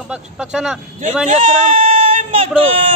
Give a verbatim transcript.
పక్షాన డిమాండ్ చేస్తున్నాం. ఇప్పుడు